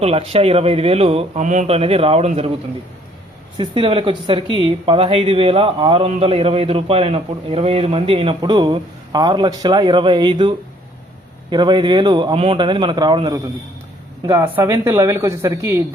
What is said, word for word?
లక్ష ఇరవై ఐదు వేలు అమౌంట్ అనేది రావడం జరుగుతుంది. సిక్స్త్ లెవెల్కి వచ్చేసరికి పదహైదు వేల ఆరు వందల ఇరవై ఐదు రూపాయలు అయినప్పుడు ఇరవై ఐదు మంది అయినప్పుడు ఆరు లక్షల ఇరవై ఐదు ఇరవై ఐదు వేలు అమౌంట్ అనేది మనకు రావడం జరుగుతుంది. ఇంకా సెవెంత్ లెవెల్కి వచ్చేసరికి